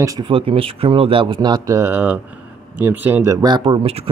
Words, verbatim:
Thanks to fucking Mister Criminal. That was not the, uh, you know what I'm saying, the rapper Mister Criminal.